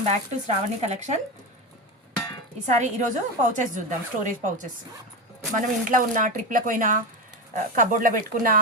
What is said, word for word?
Back to Shravani collection. ఈసారి ఈరోజు pouches చూద్దాం. స్టోరేజ్ పౌచెస్ మనం ఇంట్లో ఉన్న ట్రిప్లకు పోయినా కబోర్డ్లో పెట్టుకున్న